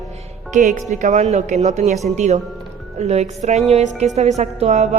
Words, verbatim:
que explicaban lo que no tenía sentido. Lo extraño es que esta vez actuaba